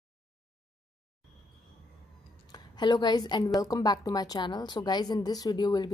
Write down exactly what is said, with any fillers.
Hello guys and welcome back to my channel. So guys, in this video we'll be